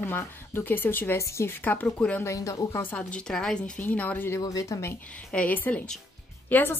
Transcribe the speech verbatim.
arrumar do que se eu tivesse que ficar procurando ainda o calçado de trás, enfim, na hora de devolver também é excelente. E essa